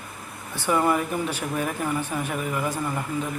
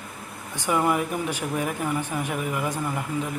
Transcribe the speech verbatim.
আসসালামু আলাইকুম দর্শক ভাইরা, কেমন আছেন? আশা করি ভালো আছেন। আলহামদুলিল্লাহ